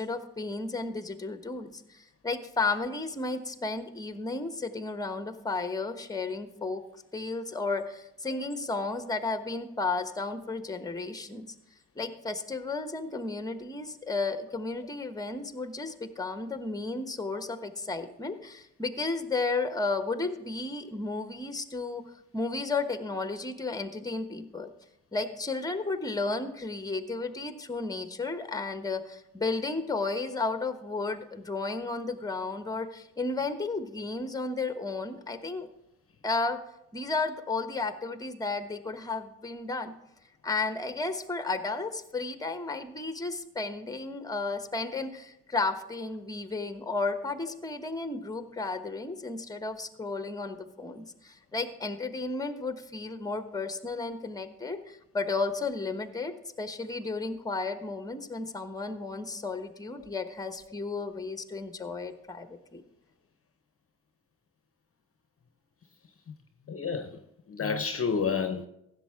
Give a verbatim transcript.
of paints and digital tools. Like families might spend evenings sitting around a fire, sharing folk tales or singing songs that have been passed down for generations. Like festivals and communities, uh, community events would just become the main source of excitement because there uh, wouldn't be movies to movies or technology to entertain people. Like children would learn creativity through nature and uh, building toys out of wood, drawing on the ground, or inventing games on their own. I think uh, these are th- all the activities that they could have been done. And I guess for adults, free time might be just spending uh, spent in crafting, weaving, or participating in group gatherings instead of scrolling on the phones. Like entertainment would feel more personal and connected, but also limited, especially during quiet moments when someone wants solitude yet has fewer ways to enjoy it privately. Yeah, that's true. And